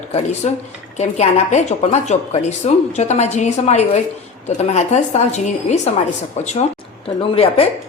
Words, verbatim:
કરીશું, કેમ કે આને આપણે ચોપરમાં ચોપ કરીશું. જો તમારે ઝીણી સમારી હોય તો તમે હાથ સાવ ઝીણી એવી સમારી શકો છો. તો ડુંગળી આપણે